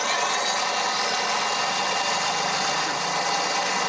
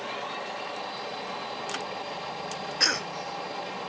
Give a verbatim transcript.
(no speech)